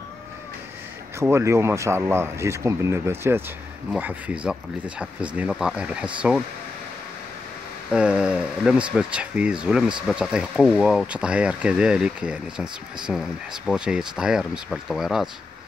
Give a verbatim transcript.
اخوة اليوم ما شاء الله جيتكم بالنباتات المحفزه اللي تتحفز لينا طائر الحصون. آه لا مسبه التحفيز ولا مسبه تعطيه قوه وتطهير كذلك، يعني تنحسبوا حتى هي تطهير بالنسبه للطويرات.